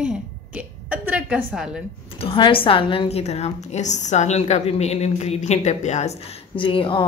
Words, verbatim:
हैं कि अदरक का सालन। तो हर सालन की तरह इस सालन का भी मेन इंग्रेडिएंट है प्याज जी। और